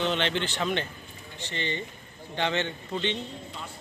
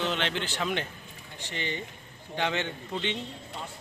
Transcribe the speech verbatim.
লাইব্রেরির সামনে সে ডাবের পুডিং